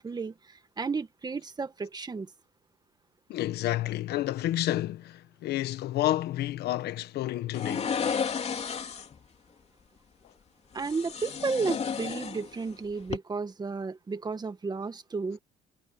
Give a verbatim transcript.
fully, and it creates the frictions. Exactly, and the friction is what we are exploring today. And the people like believe differently because uh, because of laws too.